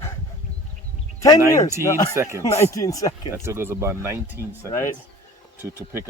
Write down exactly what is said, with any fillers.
ten years. nineteen seconds. nineteen seconds. That took us about nineteen seconds right? to, to pick